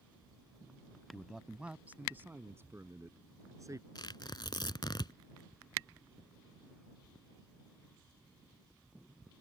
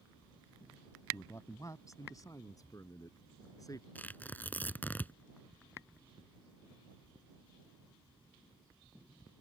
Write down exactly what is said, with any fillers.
He would let them lapse into silence for a minute, safely.